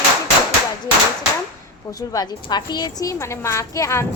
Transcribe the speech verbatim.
ফাটিয়েছি, প্রচুর বাজি এনেছিলাম, প্রচুর বাজি ফাটিয়েছি। মানে মাকে আন